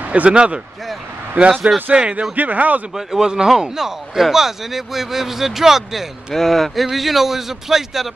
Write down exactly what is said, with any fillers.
It's another. Yeah. And that's, that's what they were saying. They were giving housing, but it wasn't a home. No, yeah. It wasn't. It, it, it was a drug den. Yeah. It was, you know, it was a place that a